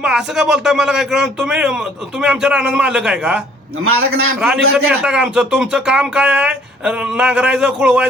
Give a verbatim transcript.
मग असं का बोलताय मला काय कळलं? तुम्ही तुम्ही आमच्या रानात मालक आहे का? मालक नाही. राणी कधी येता का? आमचं तुमचं काम काय आहे? नांगरायचं, कुळवायचं.